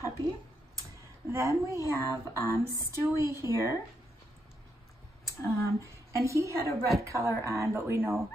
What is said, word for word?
puppy. Then we have um, Stewie here. Um, and he had a red color on, but we know